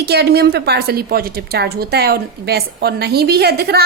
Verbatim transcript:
cadmium पे partially positive charge होता है और वैसे और नहीं भी है दिख रहा